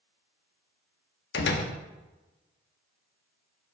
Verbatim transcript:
(no speech)